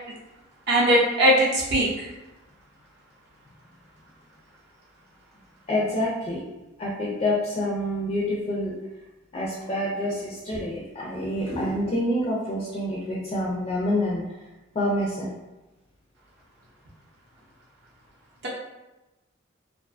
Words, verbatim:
and it, at its peak. Exactly. I picked up some beautiful asparagus yesterday. I am thinking of roasting it with some lemon and parmesan. The